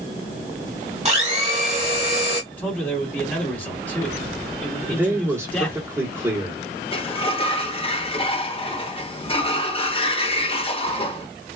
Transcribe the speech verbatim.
Told her there would be another result, too. The day was death. Perfectly clear.